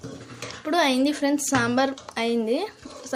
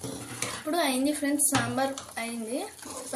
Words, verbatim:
ఇప్పుడు అయింది ఫ్రెండ్స్, సాంబార్ అయింది.